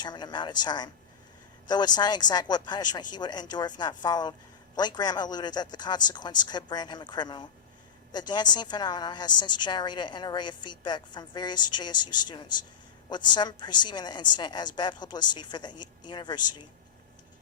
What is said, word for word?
determined amount of time. Though it's not exact what punishment he would endure if not followed, Blake Graham alluded that the consequence could brand him a criminal. The dancing phenomenon has since generated an array of feedback from various J S U students, with some perceiving the incident as bad publicity for the university.